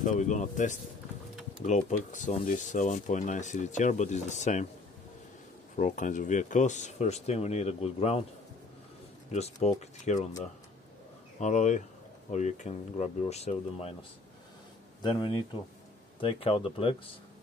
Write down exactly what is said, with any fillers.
So we're gonna test Glowpacks on this uh, one point nine C D T R, but it's the same for all kinds of vehicles. First thing, we need a good ground. Just poke it here on the alloy, or you can grab yourself the minus. Then we need to take out the plugs